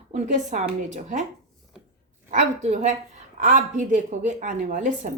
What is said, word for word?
उनके सामने जो है अब जो है आप भी देखोगे आने वाले समय।